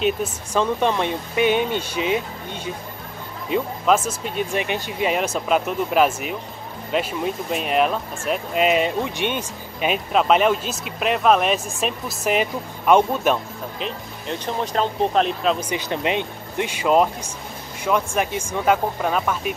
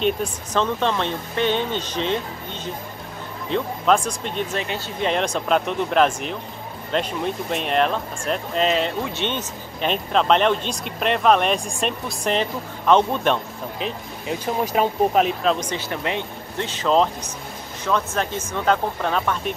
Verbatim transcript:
são no tamanho P M G e G, viu? Faça seus pedidos aí que a gente envia aí, olha só, para todo o Brasil. Veste muito bem ela, tá certo? É, o jeans que a gente trabalha é o jeans que prevalece cem por cento algodão, tá ok? Eu deixa eu mostrar um pouco ali para vocês também dos shorts. Shorts aqui vocês vão estar comprando a partir